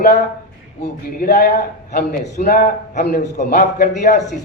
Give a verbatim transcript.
वो गिड़गिड़ाया, हमने सुना, हमने उसको माफ कर दिया।